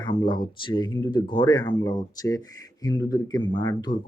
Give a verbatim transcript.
হামলা হচ্ছে, হিন্দুদের ঘরে হামলা হচ্ছে, হিন্দুদেরকে মারধর